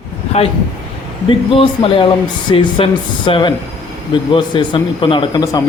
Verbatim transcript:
Hi. Big boss Malayalam season seven big boss season ഇപ്പോൾ നടക്കേണ്ട സമയം